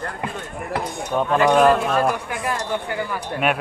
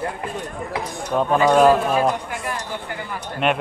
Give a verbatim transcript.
তো আপনারা